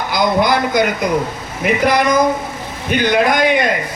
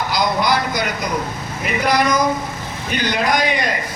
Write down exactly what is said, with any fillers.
आव्हान करतो. मित्रांनो, ही लढाई आहे.